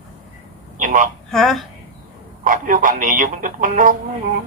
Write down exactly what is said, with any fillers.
เห็นบ่ฮะฝันอยู่ฝันนี่อยู่มันก็มัน